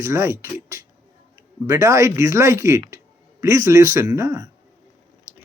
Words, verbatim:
dislike it. Beta, I dislike it. Please listen, na.